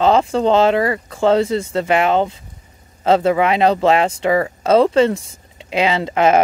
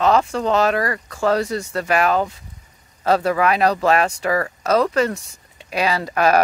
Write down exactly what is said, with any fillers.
off the water, closes the valve of the rhinoblaster, opens and uh,